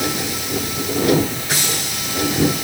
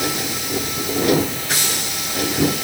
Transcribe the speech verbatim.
(no speech)